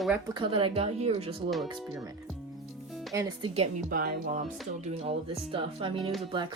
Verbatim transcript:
The replica that I got here is just a little experiment. And it's to get me by while I'm still doing all of this stuff. I mean, it was a black